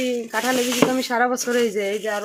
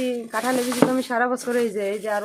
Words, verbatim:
কাঁঠালের বীজ আমি সারা বছর এই যে এই যে